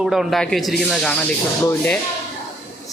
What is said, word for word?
ഇവിടെ ഉണ്ടാക്കി വെച്ചിരിക്കുന്നത് കാണാം ലിക്വിഡ് ബ്ലൂവിൻ്റെ